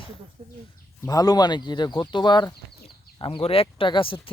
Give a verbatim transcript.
ভালো মানে কি এটা গতবার আমগরে একটা গাছের